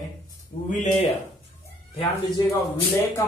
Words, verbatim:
विलेय, ध्यान दीजिएगा विलेय का